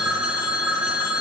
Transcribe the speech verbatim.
(no speech)